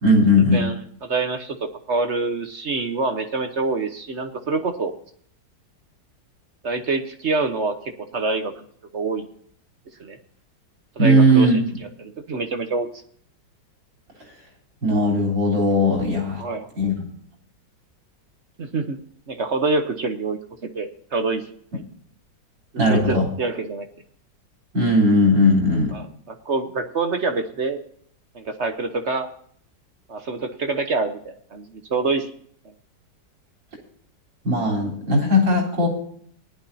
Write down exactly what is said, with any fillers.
うんうん全然課題の人と関わるシーンはめちゃめちゃ多いですし、なんかそれこそ、大体付き合うのは結構他大学の人が多いですね。他うん。大学同士で付き合っうたりとかめちゃめちゃ多いです。ーん。なるほど。いやはい。ー、いいな。なんか程よく距離を置いてて、ちょうどいいですね。めちなゃめちゃ付きるほど。合うわけじゃなくて。うんうんうんまあ、学校、学校の時は別で、なんかサークルとか、遊ぶ時とかだけ会うみたいな感じでちょうどいいですね。うん。まあ、なかなかこう、